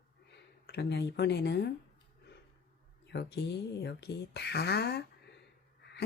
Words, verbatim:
그러면 이번에는 여기 여기 다